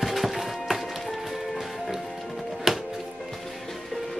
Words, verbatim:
(no speech)